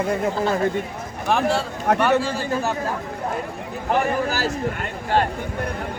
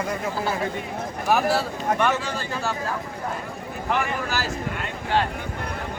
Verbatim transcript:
आपल्या